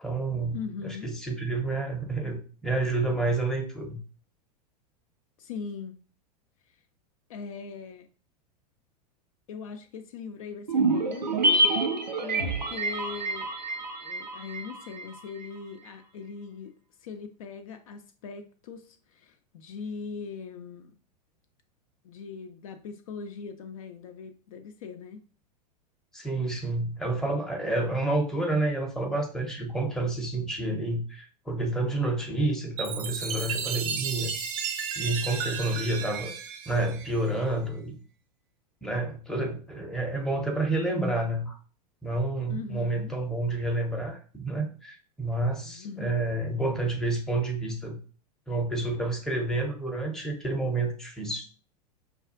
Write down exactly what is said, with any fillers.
Então, acho que Uhum. esse tipo de livro me me ajuda mais a leitura. Sim. É, eu acho que esse livro aí vai ser bom, porque é, aí eu não sei, né, se ele, a- ele, se ele pega aspectos de, de, da psicologia também, deve, deve ser, né? Sim, sim. Ela fala, é é uma autora, né? E ela fala bastante de como que ela se sentia ali, por questão de notícia que estava acontecendo durante a pandemia, e como que a economia estava, né, piorando, e, né? Toda, é, é bom até para relembrar, né? Não é um momento Uhum, tão bom de relembrar, né? Mas uhum, é importante ver esse ponto de vista de uma pessoa que estava escrevendo durante aquele momento difícil.